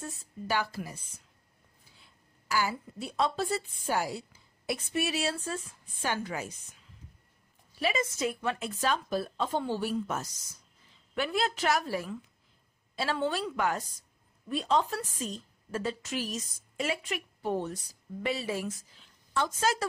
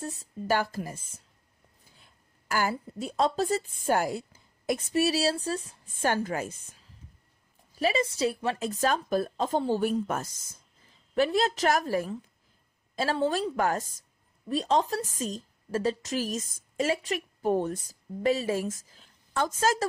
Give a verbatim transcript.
is darkness, and the opposite side experiences sunrise. Let us take one example of a moving bus. When we are traveling in a moving bus, we often see that the trees, electric poles, buildings outside the